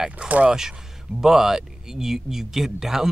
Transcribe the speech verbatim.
crush, but you, you get down